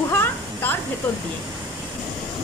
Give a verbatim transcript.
গুহা তার ভেতর দিয়ে।